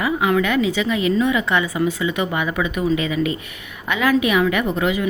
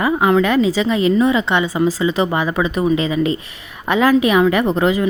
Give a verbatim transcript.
ఆవిడ నిజంగా ఎన్నో రకాల సమస్యలతో బాధపడుతూ ఉండేదండి. అలాంటి ఆవిడ ఒకరోజు